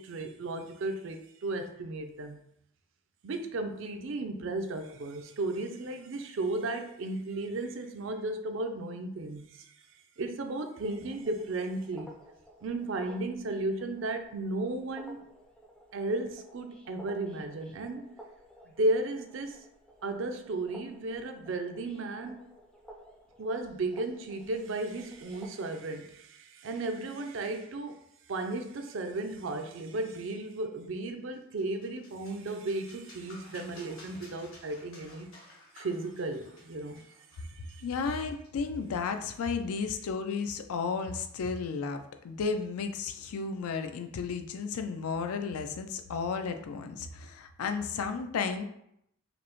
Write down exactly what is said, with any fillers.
trick, logical trick to estimate them, which completely impressed Akbar. Stories like this show that intelligence is not just about knowing things, it's about thinking differently and finding solutions that no one else could ever imagine. And there is this other story where a wealthy man was being cheated by his own servant, and everyone tried to punish the servant harshly. But Bir- Birbal cleverly found a way to teach them a lesson without hurting any physical, you know. Yeah, I think that's why these stories all still loved. They mix humor, intelligence, and moral lessons all at once. And sometimes